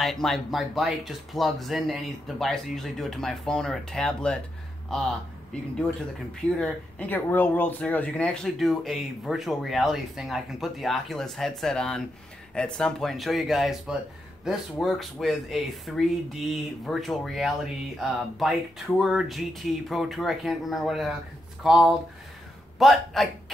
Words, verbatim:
I, my, my bike just plugs into any device. I usually do it to my phone or a tablet. Uh, you can do it to the computer and get real world scenarios. You can actually do a virtual reality thing. I can put the Oculus headset on at some point and show you guys, but this works with a three D virtual reality uh, bike tour, G T Pro Tour. I can't remember what it's called, but I